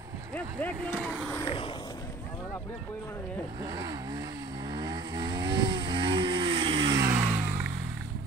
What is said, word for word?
அப்படியே போயிடுவானுங்க.